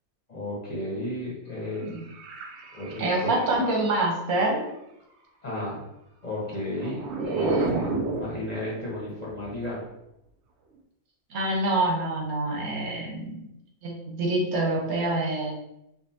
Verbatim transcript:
Ok, eh, E ho corretto. fatto anche un master. Ah, ok. E- ma inerente con l'informatica? Ah, no, no, no, è, è diritto europeo